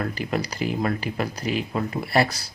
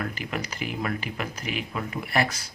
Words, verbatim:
multiple three multiple three equal to x